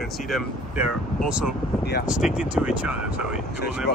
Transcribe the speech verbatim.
and see them, they're also yeah. sticked into each other, so it, so it will never